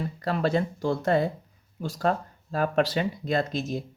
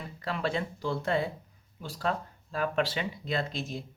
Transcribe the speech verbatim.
कम वजन तौलता है उसका लाभ परसेंट ज्ञात कीजिए।